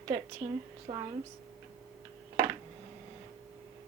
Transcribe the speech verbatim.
thirteen slimes.